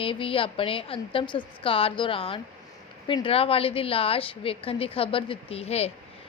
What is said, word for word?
ਨੇ ਵੀ ਆਪਣੇ ਅੰਤਮ ਸੰਸਕਾਰ ਦੌਰਾਨ ਭਿੰਡਰਾਂਵਾਲੇ ਦੀ ਲਾਸ਼ ਵੇਖਣ ਦੀ ਖਬਰ ਦਿੱਤੀ ਹੈ।